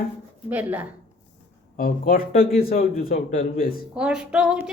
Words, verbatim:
ବେଲା ଆଉ କଷ୍ଟ କି ସବୁଠୁ ସବୁଠାରୁ ବେଶୀ କଷ୍ଟ ହଉଛି